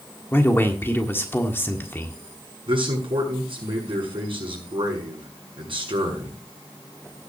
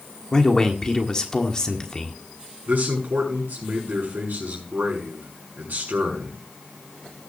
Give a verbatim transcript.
Right away, Peter was full of sympathy. This importance made their faces grave and stern.